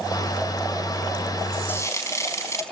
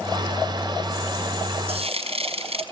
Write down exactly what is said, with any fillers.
(no speech)